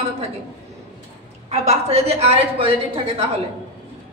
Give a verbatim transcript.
থাকে, আর বাচ্চা যদি আর এইচ পজিটিভ থাকে তাহলে